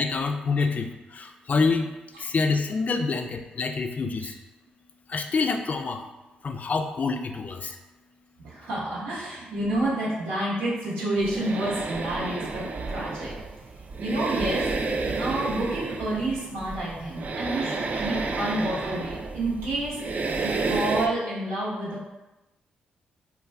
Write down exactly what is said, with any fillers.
like our Pune trip, where we shared a single blanket like refugees. I still have trauma from how cold it was. You know, that blanket situation was hilarious but tragic. You know, yes, uh, booking early is smart, I think, and we should keep one bottle ready in case we fall in love with a